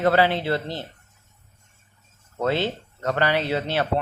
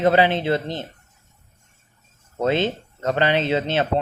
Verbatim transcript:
घबराने की जरूरत नहीं है, कोई घबराने की जरूरत नहीं है।